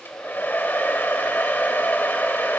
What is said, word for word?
(no speech)